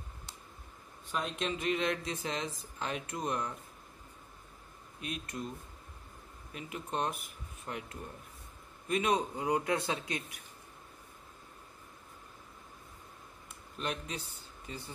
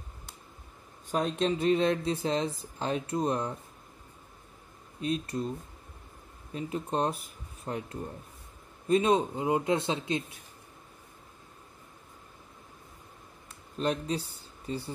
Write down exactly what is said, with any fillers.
So I can rewrite this as I two R E two into cos phi two R. We know rotor circuit like this. This is